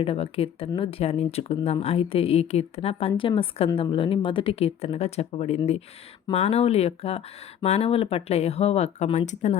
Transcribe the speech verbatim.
ఏడవ కీర్తనను ధ్యానించుకుందాం. అయితే ఈ కీర్తన పంచమ స్కందంలోని మొదటి కీర్తనగా చెప్పబడింది. మానవుల యొక్క మానవుల పట్ల యెహోవా యొక్క మంచితనాన్ని